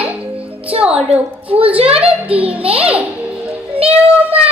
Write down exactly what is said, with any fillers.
চলো পুজোর দিনে